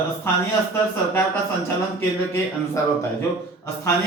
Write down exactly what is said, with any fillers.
स्थानीय स्तर सरकार का संचालन केंद्र के अनुसार होता है। जो स्थानीय